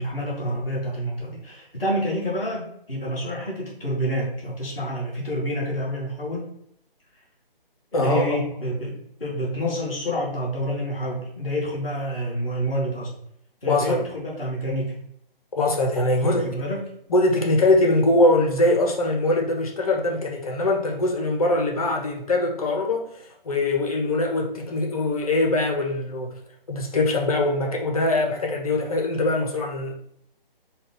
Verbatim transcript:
الحماية الكهربائية بتاعة المنطقة دي. بتاع ميكانيكا بقى بيبقى مسؤول عن حتّة التوربينات، لو تسمع عنها في توربينة كده قبل المحوّل اللي هي إيه، ب آه. ب ب بتنظّم السرعة بتاع دوران المحوّل، ده يدخل بقى الم المولد قصدي، فده وصلت. يدخل بقى بتاع ميكانيكا. وصلت، يعني جزء واخد بالك؟ جزء technicality من جوّه وإزاي أصلًا المولد ده بيشتغل ده ميكانيكا، إنّما أنت الجزء من برّه اللي بعد إنتاج الكهربا و والمنا والتكن وإيه بقى وال والdescription بقى والمكا وده محتاج قد إيه وده محتاج أنت بقى المسؤول عن